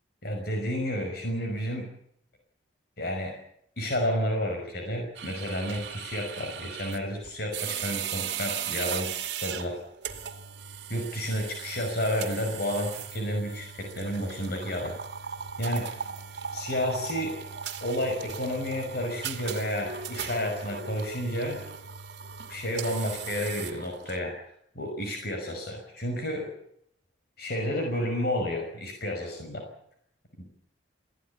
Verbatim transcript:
Ya dediğin gibi şimdi bizim yani iş adamları var ülkede. Mesela ne TÜSİAD var. Geçenlerde TÜSİAD Başkanı bir konuşma yaptı. Bir adam tutukladılar. Yurt dışına çıkış yasağı verdiler. Bu adam Türkiye'nin büyük şirketlerinin başındaki adam. Yani siyasi olay ekonomiye karışınca veya iş hayatına karışınca şey bambaşka yere geliyor noktaya. Bu iş piyasası. Çünkü şeyde de bölünme oluyor iş piyasasında.